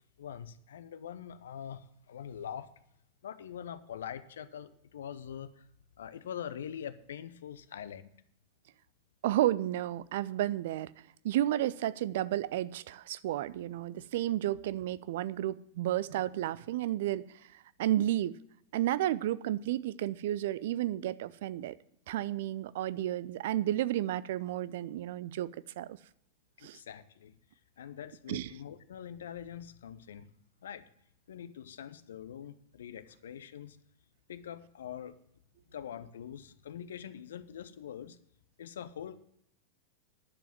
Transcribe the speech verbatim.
once, and one uh, one laughed, not even a polite chuckle. It was uh, uh, it was a really a painful silent. Oh no, I've been there. Humor is such a double edged sword, you know. The same joke can make one group burst out laughing and, they'll- and leave, another group completely confused or even get offended. Timing, audience, and delivery matter more than, you know, joke itself. Exactly, and that's where emotional intelligence comes in, right? You need to sense the room, read expressions, pick up or pick up on clues. Communication isn't just words; it's a whole